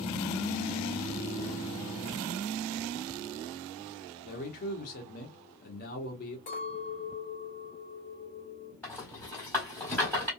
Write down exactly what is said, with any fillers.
Very true, said Mick, and now we'll be...